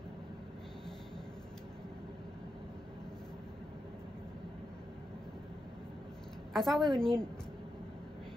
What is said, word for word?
I thought we would need...